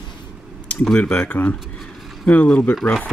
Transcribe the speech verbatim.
glued it back on. A little bit rough